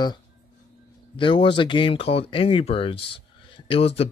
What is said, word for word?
Uh, there was a game called Angry Birds. It was the